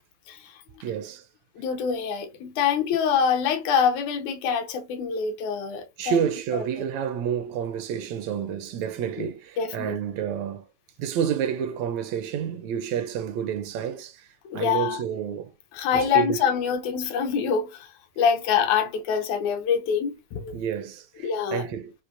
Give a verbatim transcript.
Yes. due to A I. Thank you. Uh, like uh, we will be catch upping later. Thank Sure, you sure. for We will that. have more conversations on this, definitely. Definitely. And uh, this was a very good conversation. You shared some good insights. I Yeah. also I was learned able, some new things from you, like uh, articles and everything. yes. Yeah. Thank you.